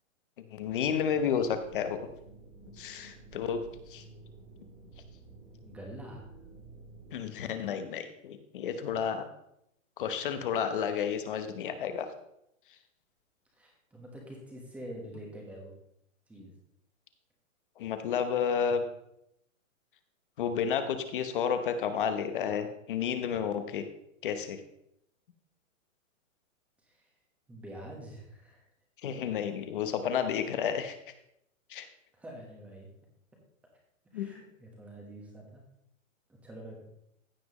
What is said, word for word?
नींद में भी हो सकता है वो। तो गल्ला। नहीं नहीं, ये थोड़ा क्वेश्चन थोड़ा अलग है, ये समझ नहीं आएगा। तो मतलब किस चीज से रिलेटेड है वो चीज? मतलब वो बिना कुछ किए सौ रुपए कमा ले रहा है नींद में होके, कैसे? ब्याज। नहीं नहीं, वो सपना देख रहा है। अरे भाई, ये थोड़ा अजीब सा था। तो चलो मैं